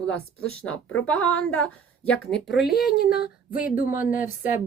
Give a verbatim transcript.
Була сплошна пропаганда, як не про Леніна видумане все